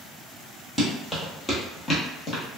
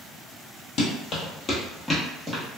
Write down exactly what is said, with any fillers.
(no speech)